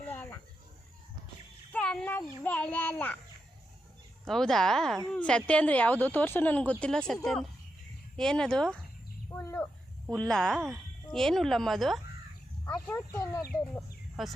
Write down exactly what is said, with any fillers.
ಹೌದಾ? ಸತ್ತೆ ಅಂದ್ರೆ ಯಾವುದು ತೋರಿಸು, ನನಗೆ ಗೊತ್ತಿಲ್ಲ. ಸತ್ತೆ ಅಂದ್ರೆ ಏನದು? ಹುಲ್ಲ. ಏನು ಹುಲ್ಲಮ್ಮ ಅದು? ಹಸು